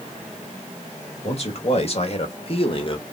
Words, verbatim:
once or twice I had a feeling of